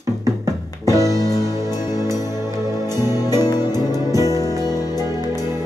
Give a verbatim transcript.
(no speech)